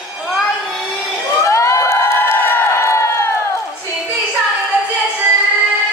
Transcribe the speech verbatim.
欢迎，请闭上你的戒指。